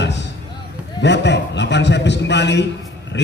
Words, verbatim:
Boto, lapan servis kembali.